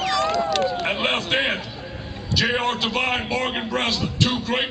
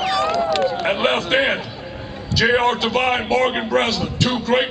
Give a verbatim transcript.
At left end, J R. Devine, Morgan Breslin, two great